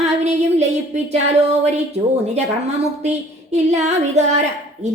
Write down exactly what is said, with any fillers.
ആവിനെയും ലയിപ്പിച്ചാലോ വരിച്ചു നിജകർമ്മമുക്തി ഇല്ലാ വികാര